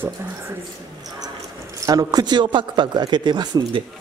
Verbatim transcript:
あの口をパクパク開けてますんで。